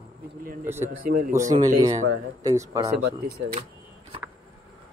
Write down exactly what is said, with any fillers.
उसी में उसी में लिए तेईस पड़ा है, तेईस पड़ा है, बत्तीस है।